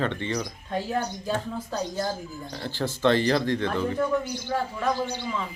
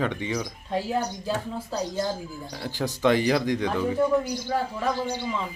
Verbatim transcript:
ਛੱਡਦੀ ਹੋਰ ਅਠਾਈ ਹਜ਼ਾਰ ਦੀ ਜਾਂ ਸਤਾਈ ਹਜ਼ਾਰ ਦੀ ਦੇ ਦਾਂ। ਅੱਛਾ ਸਤਾਈ ਹਜ਼ਾਰ ਦੀ ਦੇ ਦੋਗੇ। ਜੋ ਕੋਈ ਵੀਰ ਭਰਾ ਥੋੜਾ ਬੋਲੇ ਕਮਾਨ